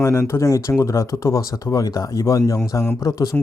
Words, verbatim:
토정의 친구들아, 토토박사 토박이다. 이번 영상은 프로토 승부